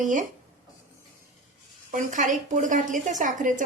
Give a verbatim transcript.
पण खारीक पूड घातली तर साखरेचं